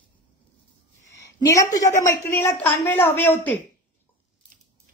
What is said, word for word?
नीलम तुझ्या त्या मैत्रिणीला कान वेळेला हवे होते.